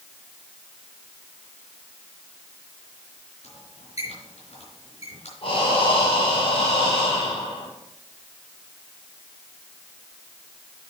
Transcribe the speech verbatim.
(no speech)